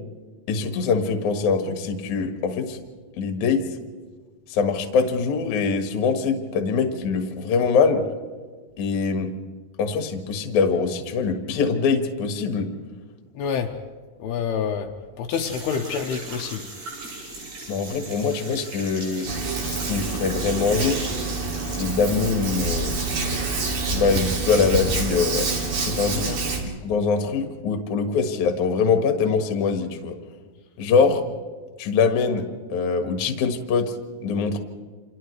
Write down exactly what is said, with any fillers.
Et surtout, ça me fait penser à un truc, c'est que, en fait, les dates, ça marche pas toujours. Et souvent, tu sais, t'as des mecs qui le font vraiment mal. Et en soi, c'est possible d'avoir aussi, tu vois, le pire date possible. Ouais, ouais, ouais, ouais. Pour toi, ce serait quoi le pire date possible? Mais en vrai, pour moi, tu vois, ce que, ce qui me ferait vraiment rire, c'est d'amener une, bah, une toile à la fille, euh, c'est un truc, dans un truc où, pour le coup, elle s'y attend vraiment pas tellement c'est moisi, tu vois. Genre, tu l'amènes euh, au chicken spot de Montreux.